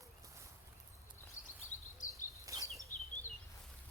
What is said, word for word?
(no speech)